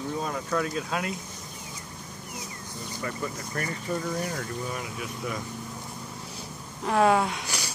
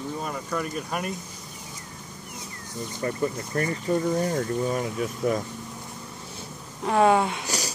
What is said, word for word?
Do we want to try to get honey by putting a cream excluder in, or do we want to just uh, uh